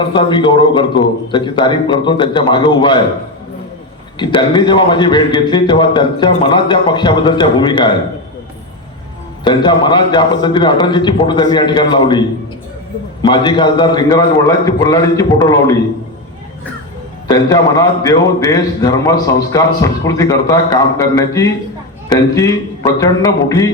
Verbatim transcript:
मी गौरव करतो, त्याची तारीफ करतो, त्यांच्या मागे उभा आहे की त्यांनी जेव्हा माझी भेट घेतली तेव्हा त्यांच्या मनात ज्या पक्षाबद्दलच्या भूमिका आहेत, त्यांच्या मनात ज्या पद्धतीने अटलजीची फोटो त्यांनी या ठिकाणी लावली, माजी खासदार लिंगराज वडलांची पल्लाडींची फोटो लावली, त्यांच्या मनात देव देश धर्म संस्कार संस्कृती करता काम करण्याची त्यांची प्रचंड मोठी